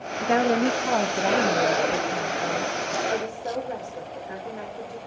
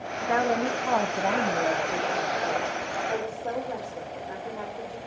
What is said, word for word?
without any pause that I knew of taking place. I was so restless, nothing I could do.